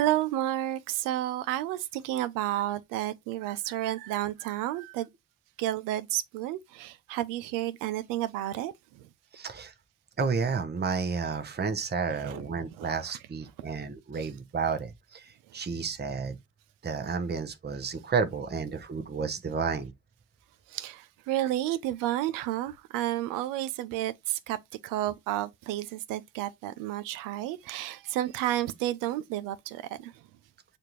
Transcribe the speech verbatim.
Hello, Mark. So I was thinking about that new restaurant downtown, the Gilded Spoon. Have you heard anything about it? Oh yeah, my uh, friend Sarah went last week and raved about it. She said the ambience was incredible and the food was divine. Really? Divine, huh? I'm always a bit skeptical of places that get that much hype. Sometimes they don't live up to it.